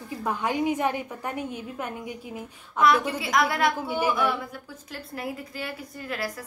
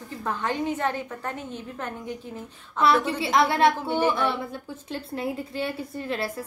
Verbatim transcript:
क्योंकि बाहर ही नहीं जा रही, पता नहीं ये भी पहनेंगे कि नहीं। आप हाँ, लोगों को तो अगर आपको मतलब कुछ क्लिप्स नहीं दिख रही है किसी ड्रेसेस